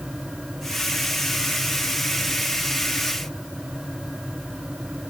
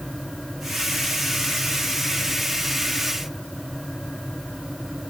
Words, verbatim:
(no speech)